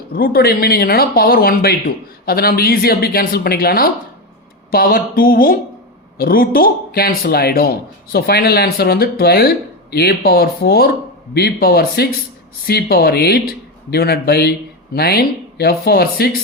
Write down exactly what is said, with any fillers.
ரூட்டோடைய meaning என்னன்னா power one by two. அதை நம்ம ஈஸியாக எப்படி கேன்சல் பண்ணிக்கலாம்னா பவர் டூவும் ரூட்டும் கேன்சல் ஆகிடும். ஸோ ஃபைனல் ஆன்சர் வந்து twelve a power four B power six C power eight divided by nine F power six